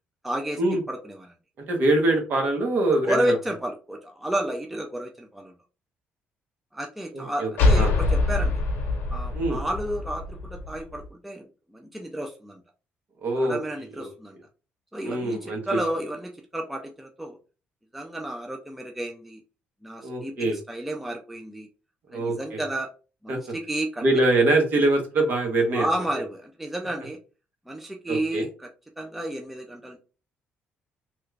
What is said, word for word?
తాగేసి టీ హ్మ్. పడుకునేవాడినండి. అంటే వేడి వేడి పాలల్లో రెండు గోరువెచ్చని కలుపుకుంటారు. పాలు. కొ చాలా లైట్‌గా గోరువెచ్చని పాలల్లో. అయితే చా ఓకే. ఓకే. అంటే ఆ! ఒకటి చెప్పారండి. ఆహ్, హ్మ్. పాలు రాత్రి పూట తాగి పడుకుంటే మంచి నిద్రొస్తుందంట. గాఢమైన ఓకే. ఓకే. నిద్రొస్తుందంట. సో, ఇవన్నీ హ్మ్. మంచి చిట్కాలు విషయం. ఇవన్నీ చిట్కాలు పాటించడంతో నిజంగా నా ఆరోగ్యం మెరుగైంది. నా ఓకే. స్లీపింగ్ స్టైలే మారిపోయింది. అది నిజం ఓకే. కదా! మనిషికి మీలో ఖచ్చితంగా ఎనర్జీ లెవెల్స్ కూడా బాగా బా పెరిగినాయన్నమాట అయితే. మారిపోయాయి. అంటే నిజంగా అండి. మనిషికి ఓకే. ఖచ్చితంగా ఎనిమిది గంటలు